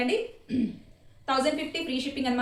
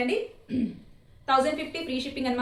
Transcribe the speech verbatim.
అండి thousand fifty free shipping అన్నమాట.